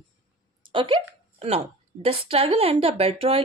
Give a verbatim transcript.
Okay, now the struggle and the betrayal